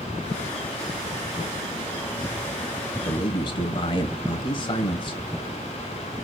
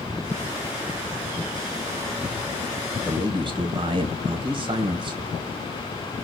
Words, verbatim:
The lady stood by in complete silence.